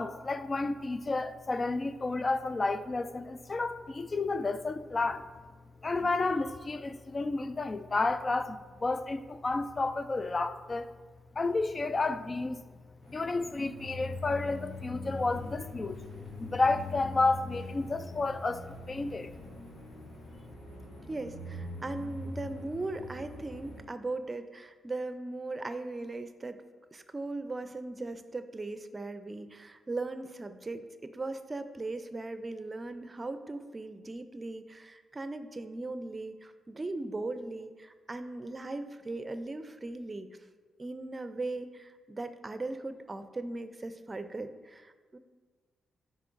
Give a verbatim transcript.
Like one teacher suddenly told us a life lesson instead of teaching the lesson plan. And when a mischievous incident made the entire class burst into unstoppable laughter, and we shared our dreams during free period, felt like the future was this huge, bright canvas waiting just for us to paint it. Yes, and the more I think about it, the more I realize that school wasn't just a place where we learned subjects, it was the place where we learned how to feel deeply, connect genuinely, dream boldly, and live, free, uh, live freely in a way that adulthood often makes us forget.